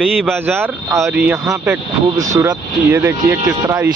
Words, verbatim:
यही बाजार और यहाँ पे खूबसूरत ये देखिए किस तरह